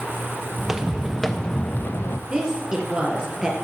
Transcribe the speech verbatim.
This it was that